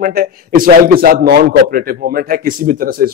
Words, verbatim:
है, इसराइल के साथ नॉन कोऑपरेटिव मूवमेंट है, किसी भी तरह से